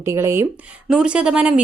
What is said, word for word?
കുട്ടികളെയും നൂറ് ശതമാനം